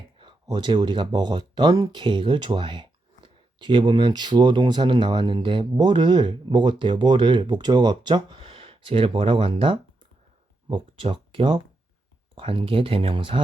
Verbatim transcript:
어제 우리가 먹었던 케이크를 좋아해. 뒤에 보면 주어 동사는 나왔는데 뭐를 먹었대요? 뭐를? 목적어가 없죠? 그래서 얘를 뭐라고 한다? 목적격 관계대명사